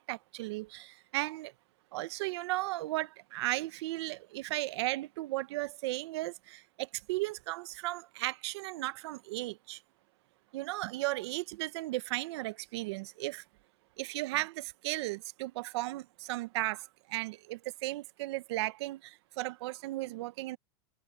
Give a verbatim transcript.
actually. And also, you know what I feel, if I add to what you are saying, is experience comes from action and not from age. You know, your age doesn't define your experience. If if you have the skills to perform some task, and if the same skill is lacking for a person who is working in